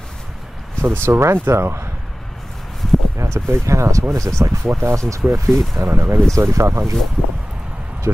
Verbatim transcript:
So the Sorrento, yeah, it's a big house. What is this, like four thousand square feet? I don't know, maybe it's thirty-five hundred.